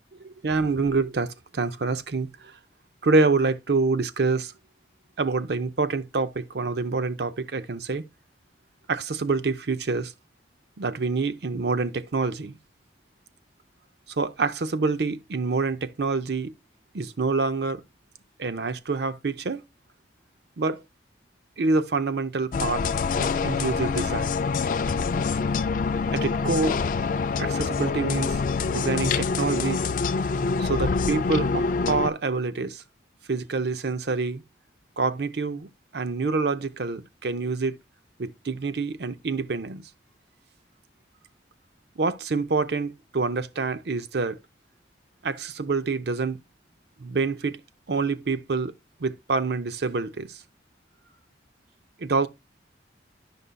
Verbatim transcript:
Yeah, I'm doing good. Thanks, thanks for asking. Today, I would like to discuss about the important topic. One of the important topic I can say accessibility features that we need in modern technology. So, accessibility in modern technology is no longer a nice to have feature, but it is a fundamental part of user design. At its core, accessibility means designing technology so that people of all abilities, physically, sensory, cognitive, and neurological, can use it with dignity and independence. What's important to understand is that accessibility doesn't benefit only people with permanent disabilities. It, al-